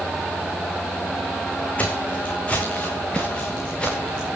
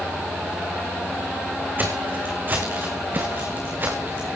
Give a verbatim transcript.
(no speech)